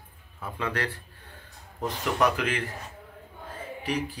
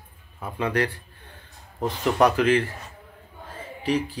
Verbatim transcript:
আপনাদের অস্ত্রপাতুরির ঠিক